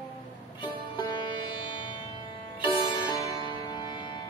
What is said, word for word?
(no speech)